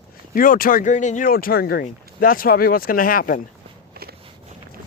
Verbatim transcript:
You don't turn green and you don't turn green. That's probably what's going to happen.